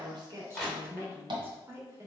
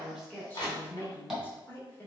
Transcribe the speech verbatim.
Our sketch she was making was quite finished.